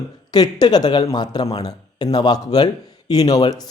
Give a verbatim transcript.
കെട്ടുകഥകൾ മാത്രമാണ് എന്ന വാക്കുകൾ ഈ നോവൽ